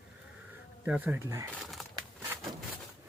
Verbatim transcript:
त्या साईडला आहे.